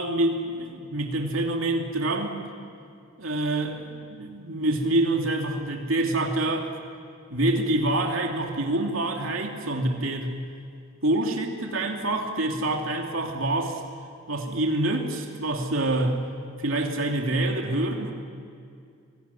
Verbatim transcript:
Mit, mit dem Phänomen Trump äh, müssen wir uns einfach, der sagt ja weder die Wahrheit noch die Unwahrheit, sondern der bullshittet einfach, der sagt einfach, was, was ihm nützt, was äh, vielleicht seine Wähler hören